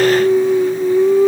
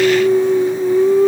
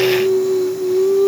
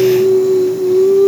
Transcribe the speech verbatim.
(no speech)